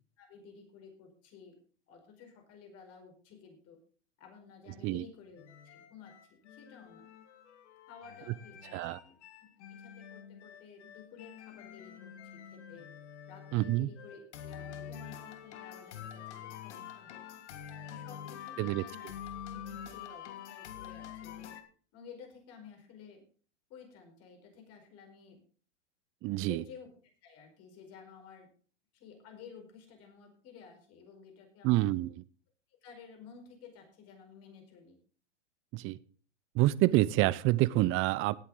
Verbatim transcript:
আমি দেরি করে করছি, অথচ সকালে বেলা উঠছি কিন্তু। এমন না যে আমি জি। দেরি করে উঠছি, ঘুমাচ্ছি, সেটাও না। খাওয়াটাও আচ্ছা। বিছাচ্ছি। বিছাতে করতে, করতে দুপুরের খাবার দেরি করছি খেতে। রাতে হু, হু। দেরি করে খেলে আবার ঘুমানোর সময় আবার দেখা যাচ্ছে যে সমস্যা হচ্ছে। মানে সবকিছু বুঝতে মিলিয়ে পেরেছি। না আমি খুবই বিচ্ছিরি অবস্থায় পড়ে আছি যে এবং এটা থেকে আমি আসলে পরিত্রাণ চাই। এটা থেকে আসলে আমি জি। বেঁচে উঠতে চাই আরকি যে যেন আমার সেই আগের অভ্যেসটা যেন আমার ফিরে আসে এবং এটাকে আমি হুম। সত্যিকারের মন থেকে চাচ্ছি যেন আমি মেনে চলি। জি। বুঝতে পেরেছি। আসলে দেখুন আ আপ